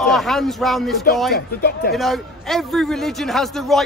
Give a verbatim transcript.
our hands round this the guy. Doctor, the doctor. You know, every religion has the right